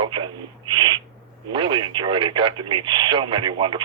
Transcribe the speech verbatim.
and really enjoyed it. Got to meet so many wonderful